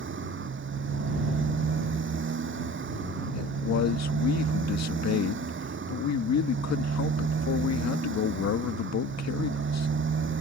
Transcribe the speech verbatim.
It was we who disobeyed, but we really couldn't help it, for we had to go wherever the boat carried us.